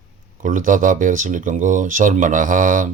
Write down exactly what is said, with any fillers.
கொள்ளுத்தாத்தா பேர் சொல்லிக்கோங்க. ஷர்மனஹா